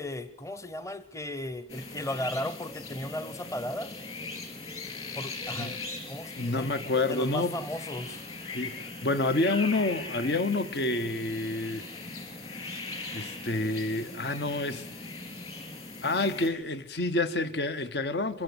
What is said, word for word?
Eh, ¿Cómo se llama el que, el que lo agarraron porque tenía una luz apagada? Por, ajá, ¿cómo se llama? No me acuerdo. De los más no. famosos. Sí. Bueno, había uno, había uno que, este, ah no es, ah el que, el, sí ya sé el que, el que agarraron